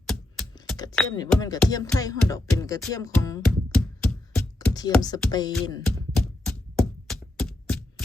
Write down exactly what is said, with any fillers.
กระเทียมนี่ว่ามันกระเทียมไทยฮอดดอกเป็นกระเทียมของกระเทียมสเปน